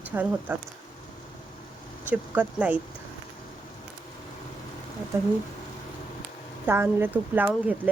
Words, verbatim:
छान होतात, चिपकत नाहीत. आता मी चांगले तूप लावून घेतले.